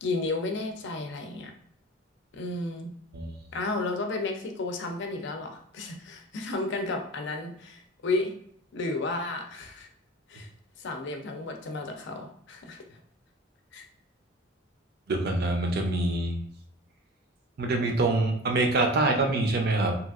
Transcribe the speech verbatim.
กี่นิ้วไม่แน่ใจอะไรอย่างเงี้ยอืมอ้าวเราก็ไปเม็กซิโกช้ำกันอีกแล้วเหรอช้ำกันกับอันนั้นอุ๊ยหรือว่าสามเหลี่ยมทั้งหมดจะมาจากเขา เดี๋ยวกันนะมันจะมี มันจะมีตรงอเมริกาใต้ก็มีใช่ไหมครับ